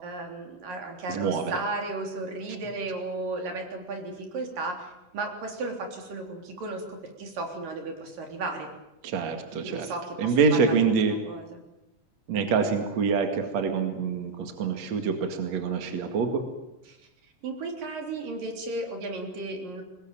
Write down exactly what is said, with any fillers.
ehm, a anche Smuovere. arrossare o sorridere o la mette un po' in difficoltà, ma questo lo faccio solo con chi conosco perché so fino a dove posso arrivare. Certo, Quindi so certo. che E posso invece parlare di una quindi cosa. nei casi in cui hai a che fare con mhmm, con sconosciuti o persone che conosci da poco? In quei casi invece ovviamente, mhmm